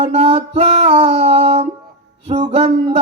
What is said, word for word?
सुगंध